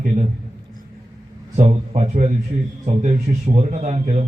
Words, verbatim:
केलं. चौ पाचव्या दिवशी चौथ्या दिवशी सुवर्णदान केलं.